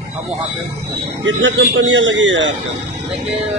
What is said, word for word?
हम वहाँ पे। कितने कंपनियां लगी है आपका?